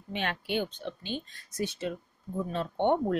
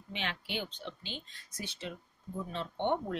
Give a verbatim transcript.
में आके अपनी सिस्टर गुडनर को बुला